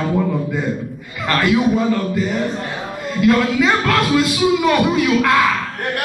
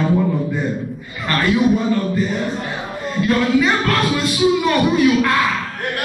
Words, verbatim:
One of them. Are you one of them? Your neighbors will soon know who you are.